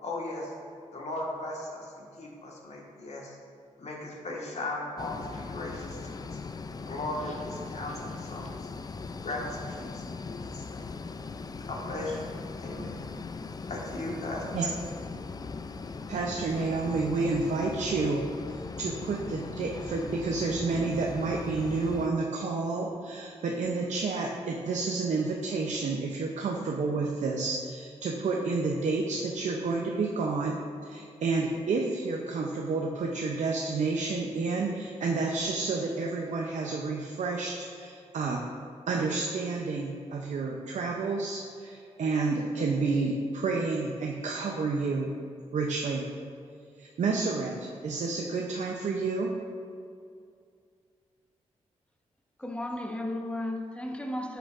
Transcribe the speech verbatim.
Oh yes, the Lord bless us and keep us, make, yes, make his face shine upon us, be gracious to us. Glory to his countenance on us. Grant us peace in Jesus' name. God bless you. Amen. Back to you, Pastor. Yeah. Pastor Naomi, we invite you to put the date, for, because there's many that might be new on the call, but in the chat, it, this is an invitation, if you're comfortable with this, to put in the dates that you're going to be gone, and if you're comfortable to put your destination in, and that's just so that everyone has a refreshed uh, understanding of your travels and can be praying and cover you richly. Messeret, is this a good time for you? Good morning, everyone. Thank you, Master